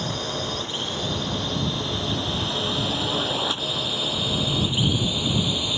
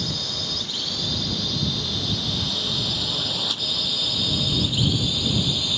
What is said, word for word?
(no speech)